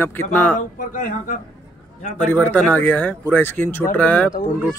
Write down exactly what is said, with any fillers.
अब कितना परिवर्तन आ गया है, पूरा स्किन छूट रहा है, पूर्ण रूप